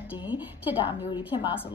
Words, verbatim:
တင်ဖြစ်တာမျိုးတွေဖြစ်မှာဆို